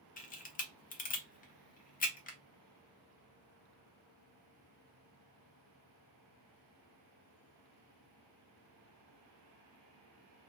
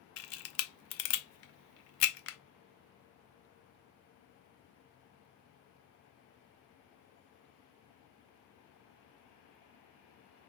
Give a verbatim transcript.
(no speech)